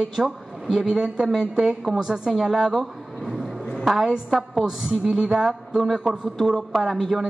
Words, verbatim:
hecho y evidentemente, como se ha señalado, a esta posibilidad de un mejor futuro para millones